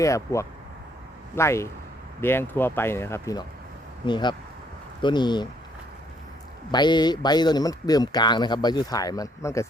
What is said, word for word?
แก้พวกไล่แดงทั่วไปนะครับพี่น้องนี่ครับตัวนี้ใบใบตัวนี้มันเริ่มกลางนะครับใบสุดท้ายมันมันก็